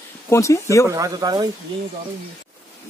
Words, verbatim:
कौन सी? ये हाथ उतारो भाई, ये उतारो।